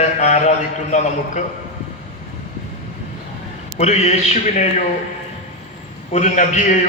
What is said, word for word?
ആരാധിക്കുന്ന നമുക്ക് ഒരു യേശുവിനെയോ ഒരു നബിയെയോ